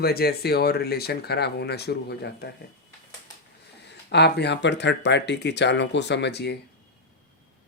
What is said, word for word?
वजह से और रिलेशन खराब होना शुरू हो जाता है। आप यहाँ पर थर्ड पार्टी की चालों को समझिए।